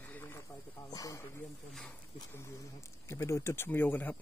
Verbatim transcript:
จะไปดูจุดชมวิวกันครับ